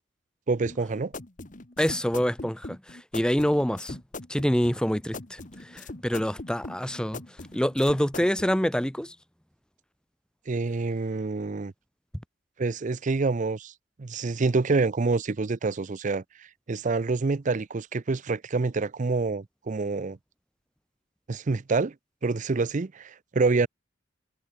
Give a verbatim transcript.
Bob Esponja, ¿no? Eso, Bob Esponja. Y de ahí no hubo más. Chirini fue muy triste. Pero los tazos. ¿Lo- ¿Los de ustedes eran metálicos? Em, pues es que digamos, sí siento que habían como dos tipos de tazos, o sea, estaban los metálicos que pues prácticamente era como, como pues, metal, por decirlo así, pero había